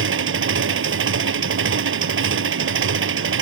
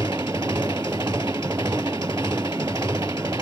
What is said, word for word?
(no speech)